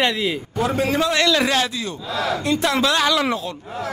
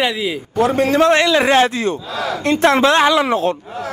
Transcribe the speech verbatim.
war midnimada in la raadiyo intaan badax la noqon